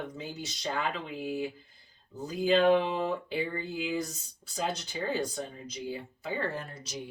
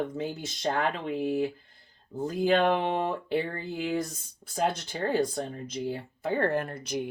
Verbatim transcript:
of maybe shadowy Leo, Aries, Sagittarius energy, fire energy.